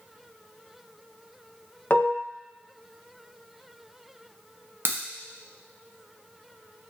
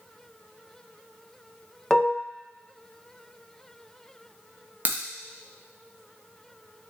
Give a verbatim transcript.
(no speech)